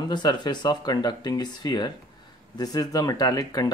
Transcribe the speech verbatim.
On the surface of conducting sphere, this is the metallic conductor.